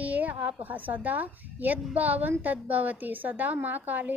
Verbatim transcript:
ये आप सदा यद्भावं तद्भवति, सदा माँ काली